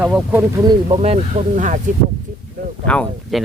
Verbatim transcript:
ถ้าว่าคนผู้นี้บ่แม่นคนห้าสิบ หกสิบเด้อเอ้า